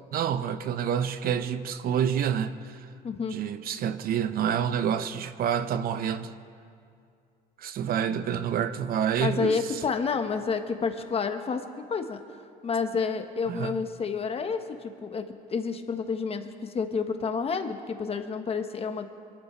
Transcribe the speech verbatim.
Não, é que é um negócio que é de psicologia, né? Uhum. De psiquiatria. Não é um negócio de tipo, ah, tá morrendo. Se tu vai, dependendo do lugar que tu vai, Mas aí é que tá. eles. Não, mas é que particular eu faço qualquer coisa. Mas é, eu, meu Aham. receio era esse, tipo, é que existe proto-atendimento de psiquiatria por estar morrendo, porque apesar de não parecer, é uma.